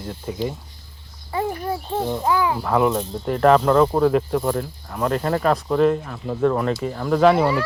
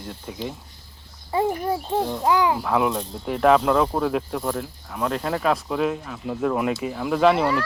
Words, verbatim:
নিজের থেকেই, তো ভালো লাগবে। তো এটা আপনারাও করে দেখতে পারেন। আমার এখানে কাজ করে আপনাদের অনেকেই, আমরা জানি অনেকে